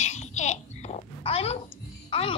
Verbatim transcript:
Hey, I'm I'm